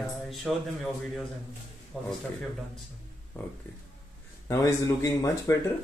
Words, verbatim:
I showed them your videos and all the okay. stuff you have done. So. Okay. Now is looking much better?